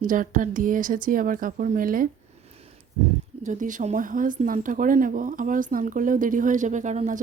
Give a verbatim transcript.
জারটা দিয়ে এসেছি আবার কাপড় মেলে যদি সময় হয় স্নানটা করে নেব, আবার স্নান করলেও দেরি হয়ে যাবে কারণ আজ